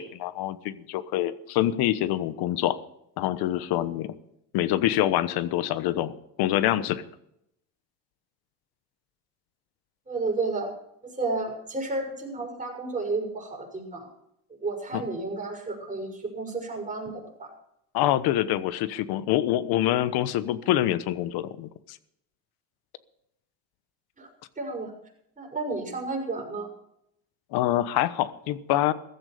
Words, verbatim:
然后就你就会分配一些这种工作，然后就是说你每周必须要完成多少这种工作量之类的。对的，对的。而且其实经常在家工作也有不好的地方。我猜你应该是可以去公司上班的吧？哦，对对对，我是去公我我我们公司不不能远程工作的，我们公司。这样的，那那你上班远吗？呃，还好，一般